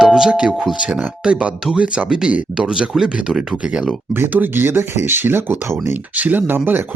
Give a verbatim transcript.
দরজা কেউ খুলছে না, তাই বাধ্য হয়ে চাবি দিয়ে দরজা খুলে ভেতরে ঢুকে গেল। ভেতরে গিয়ে দেখে শিলা কোথাও নেই। শিলার নাম্বার এখন